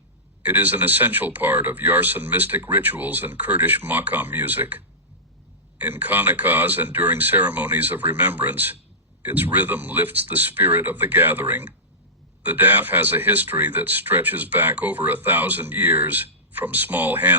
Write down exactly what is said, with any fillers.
It is an essential part of Yarsan mystic rituals and Kurdish makam music. In Kanakas and during ceremonies of remembrance, its rhythm lifts the spirit of the gathering. The daf has a history that stretches back over a thousand years, from small hand